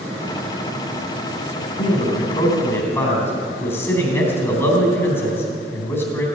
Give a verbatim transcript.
Queen Lu, approaching the fire, was sitting next to the lovely princess and whispering